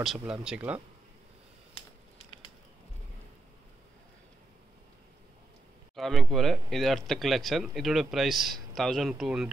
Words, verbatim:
வாட்ஸ்அப்பில் அனுப்பிச்சிக்கலாம். காமிக் போகிறேன். இது அடுத்த கலெக்ஷன். இதோட ப்ரைஸ் தௌசண்ட் டூ ஹண்ட்ரட்